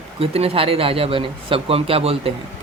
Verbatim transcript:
कितने सारे राजा बने, सबको हम क्या बोलते हैं?